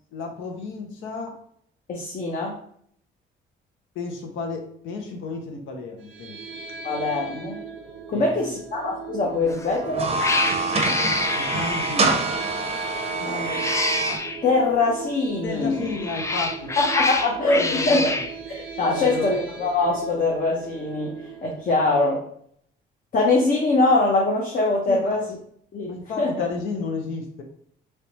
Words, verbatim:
La provincia... Messina. Penso, Pale... penso in provincia di Palermo. Penso. Palermo. Com'è che si chiama? Scusa, puoi ripetere? Terrasini. Terrasini, infatti. No, certo che conosco Terrasini, è chiaro. Tanesini no, non la conoscevo, Terrasini. Infatti Tanesini non esiste.